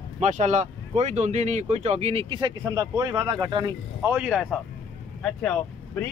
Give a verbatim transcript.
माशाल्लाह, कोई धुंधी नहीं, कोई चौगी नहीं, किसी किस्म का कोई वादा घाटा नहीं। आओ जी राय साहब, इत्थे आओ।